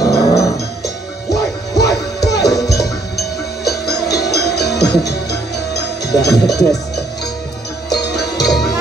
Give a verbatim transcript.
Dah ada tes.